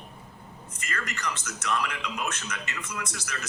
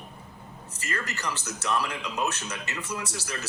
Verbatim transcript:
Fear becomes the dominant emotion that influences their decisions.